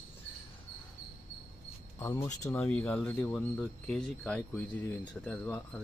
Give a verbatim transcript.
almost ನಾವೀಗ already ಒಂದು K G ಕಾಯಿ ಕೊಯ್ದಿದ್ದೀವಿ ಅನಿಸುತ್ತೆ, ಅಥವಾ